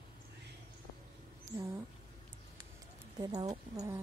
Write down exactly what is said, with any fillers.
đó, tự đậu và